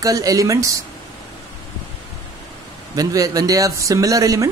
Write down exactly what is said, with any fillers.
elements when we, when they have similar elements